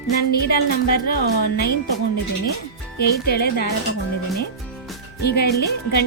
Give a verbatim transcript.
ನಾನು needle number nine ತೊಗೊಂಡಿದ್ದೀನಿ, eight ಎಳೆ ದಾರ ತೊಗೊಂಡಿದ್ದೀನಿ. ಈಗ ಇಲ್ಲಿ ಗಂಟು